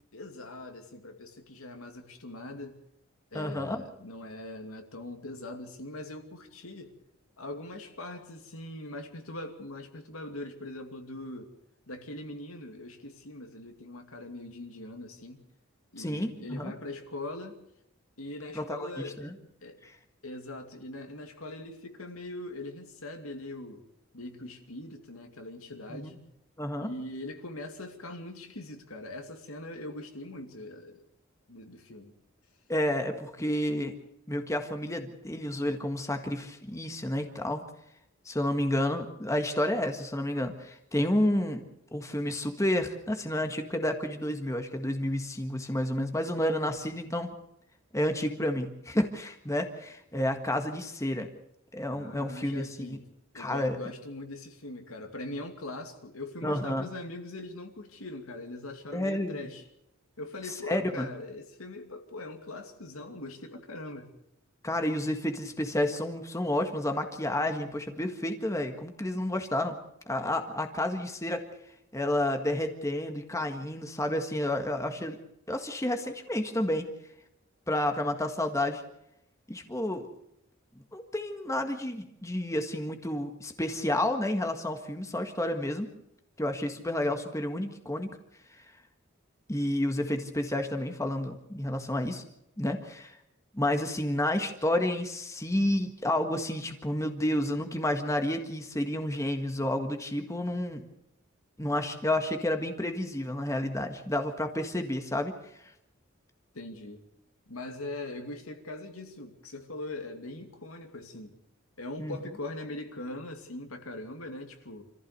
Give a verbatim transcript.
pesada, assim, pra pessoa que já é mais acostumada. Aham. É, não é, não é tão pesado assim, mas eu curti algumas partes, assim, mais, perturba, mais perturbadoras, por exemplo, do, daquele menino, eu esqueci, mas ele tem uma cara meio de indiano, assim, e Sim, ele vai aham. pra escola, e na escola, Protagonista, né? é, exato, e na, e na escola ele fica meio, ele recebe ali o, meio que o espírito, né, aquela entidade, Uhum. Aham. e ele começa a ficar muito esquisito, cara. Essa cena eu gostei muito, é, do, do filme. É, é porque meio que a família dele usou ele como sacrifício, né, e tal. Se eu não me engano, a história é essa, se eu não me engano. Tem um, um filme super, assim, não é antigo porque é da época de dois mil, acho que é dois mil e cinco, assim, mais ou menos, mas eu não era nascido, então é antigo pra mim, né? É A Casa de Cera. É um, é um Ah, filme, já vi. assim, Eu, go- eu cara... gosto muito desse filme, cara. Pra mim é um clássico. Eu fui mostrar pros Aham. amigos e eles não curtiram, cara. Eles acharam meio É, trash. Eu falei, pô, sério, mano. cara, esse filme, pô, é um clássicozão. Gostei pra caramba. Cara, e os efeitos especiais são, são ótimos, a maquiagem, poxa, perfeita, velho. Como que eles não gostaram? A, a, a casa de cera, ela derretendo e caindo, sabe? Assim, eu, eu achei, eu assisti recentemente também, pra, pra matar a saudade. E, tipo, não tem nada de, de, assim, muito especial, né, em relação ao filme, só a história mesmo, que eu achei super legal, super única, icônica. E os efeitos especiais também, falando em relação a isso, né? Mas assim, na história em si, algo assim, tipo, meu Deus, eu nunca imaginaria que seriam gêmeos ou algo do tipo, eu não, não ach, eu achei que era bem previsível na realidade. Dava pra perceber, sabe? Entendi. Mas é, eu gostei por causa disso. O que você falou é bem icônico, assim. É um Uhum. popcorn americano, assim, pra caramba, né? Tipo,